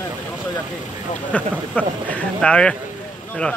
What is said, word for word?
Yo no soy de aquí. Está bien. Pero...